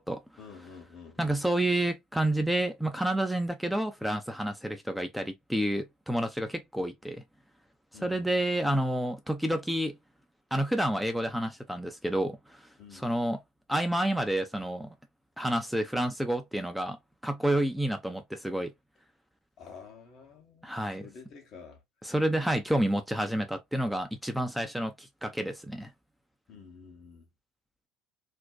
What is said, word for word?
と。なんかそういう感じで、まあ、カナダ人だけどフランス話せる人がいたりっていう友達が結構いて、それで、あの、時々、あの、普段は英語で話してたんですけど、その、合間合間で、その、話すフランス語っていうのが、かっこよいいなと思って、すごい。ああ、はい。それでか。それで、はい、興味持ち始めたっていうのが、一番最初のきっかけですね。